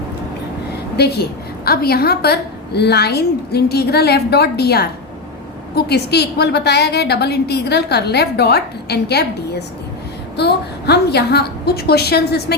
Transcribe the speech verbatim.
देखिए अब यहाँ पर line integral F dot D R को किसके इक्वल बताया गया, double integral curl F dot N cap D S के। तो हम यहाँ कुछ क्वेश्चंस इसमें